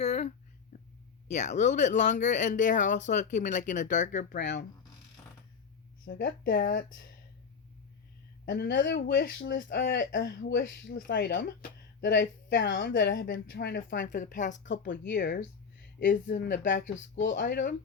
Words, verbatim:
Yeah, a little bit longer, and they also came in like in a darker brown. So I got that. And another wish list, uh, uh, wish list item that I found that I have been trying to find for the past couple years is in the back to school item.